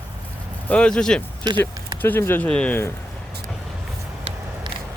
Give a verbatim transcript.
어, 조심, 조심, 조심, 조심.